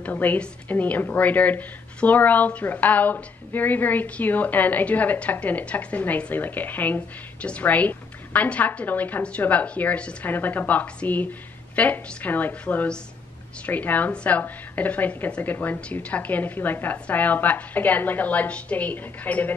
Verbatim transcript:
the lace and the embroidered floral throughout. Very, very cute, and I do have it tucked in. It tucks in nicely, like it hangs just right. Untucked, it only comes to about here. It's just kind of like a boxy fit, just kind of like flows straight down. So I definitely think it's a good one to tuck in if you like that style. But again, like a lunch date kind of an